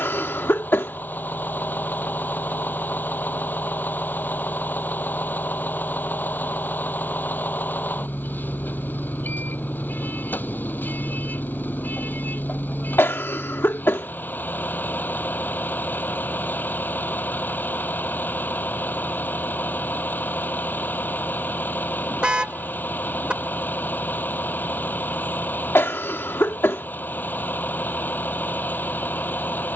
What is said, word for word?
(no speech)